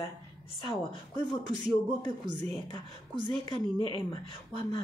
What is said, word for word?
Sawa, kwa hivyo tusiogope kuzeeka. Kuzeeka ni neema. Wama